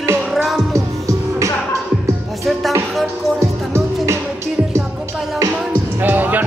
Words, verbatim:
Los Ramos. Va a ser tan hardcore esta noche, no me tires la copa de la mano. Eh, yo